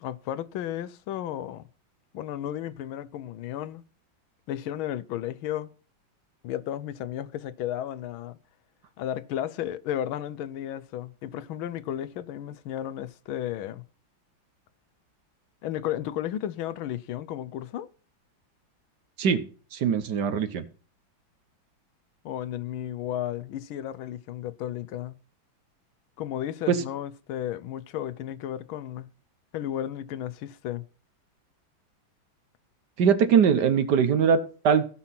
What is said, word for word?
Aparte de eso, bueno, no di mi primera comunión. La hicieron en el colegio. Vi a todos mis amigos que se quedaban a, a dar clase. De verdad no entendí eso. Y por ejemplo, en mi colegio también me enseñaron este... ¿En el co- en tu colegio te enseñaron religión como curso? Sí, sí me enseñaba religión. O en el mío igual. Y si era religión católica. Como dices, Pues ¿no? Este, mucho que tiene que ver con el lugar en el que naciste. fíjate que en, el- en mi colegio no era tal